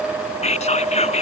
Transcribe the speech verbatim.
H I U E